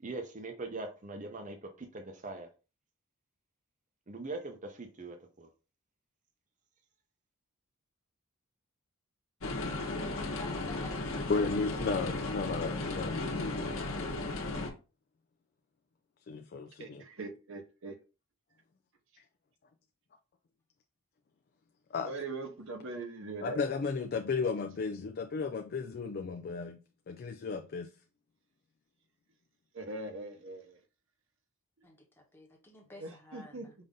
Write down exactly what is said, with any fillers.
Yes, inaitwa ja, kuna jamaa anaitwa Peter Gasaya, ndugu yake mtafiti huyo atakuwa. Kwa hiyo mimi sina sina marafiki. Sini for sini. Ah, wewe utapeli nini? Hata kama ni utapeli wa mapenzi, utapeli wa mapenzi huo ndo mambo yake, lakini sio wa pesa. Eh eh eh. Angitapeli lakini pesa hana.